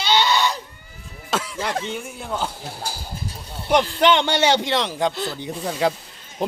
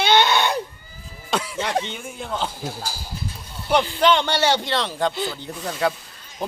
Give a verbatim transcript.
ยาผียังออกกบซ่ามาแล้วพี่น้องครับสวัสดีครับทุกท่านครับผม